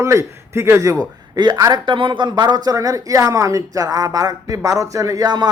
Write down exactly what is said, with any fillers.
করলেই ঠিক হয়ে যাব। এই আরেকটা মনে করেন বারো চ্যানেলের ইয়ামাহা মিক্সচার, আর আরেকটি বারো চ্যানেল ইয়ামাহা